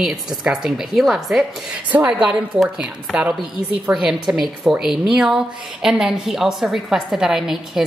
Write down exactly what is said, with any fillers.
It's disgusting, but he loves it. So I got him four cans. That'll be easy for him to make for a meal. And then he also requested that I make his